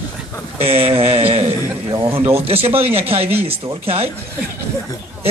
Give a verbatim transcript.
Eh, jag har hundraåttio. Jag ska bara ringa Kaj Wierstål. Kaj?